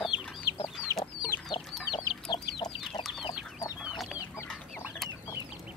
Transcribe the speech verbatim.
(no speech)